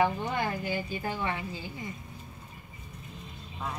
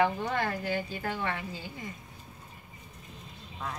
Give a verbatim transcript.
Chồng của chị Tân Hoàng diễn nè.